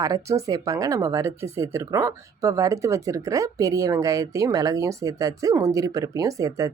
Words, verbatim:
அரைச்சும் சேர்ப்பாங்க, நம்ம வறுத்து சேர்த்துருக்குறோம். இப்போ வறுத்து வச்சுருக்கிற பெரிய வெங்காயத்தையும் மிளகையும் சேர்த்தாச்சு, முந்திரி பருப்பையும் சேர்த்தாச்சு.